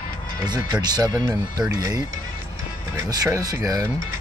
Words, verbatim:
Was it thirty-seven and thirty-eight? Okay, let's try this again.